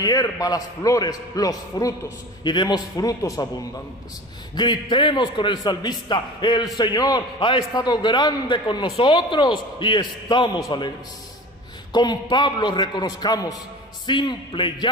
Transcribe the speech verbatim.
hierba, las flores, los frutos, y demos frutos abundantes. Gritemos con el salmista: el Señor ha estado grande con nosotros y estamos alegres. Con Pablo reconozcamos: simple, ya